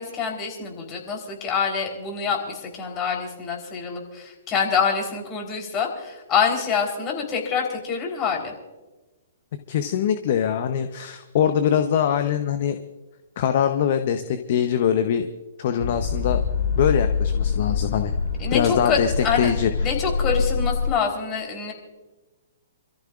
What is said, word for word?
kendi eşini bulacak. Nasıl ki aile bunu yapmışsa, kendi ailesinden sıyrılıp kendi ailesini kurduysa, aynı şey aslında bu tekrar tekerrür hali. E, Kesinlikle ya. Hani orada biraz daha ailenin hani kararlı ve destekleyici böyle bir çocuğuna aslında böyle yaklaşması lazım hani. Ne Biraz çok daha ka- destekleyici. aynen, ne çok karışılması lazım, ne, ne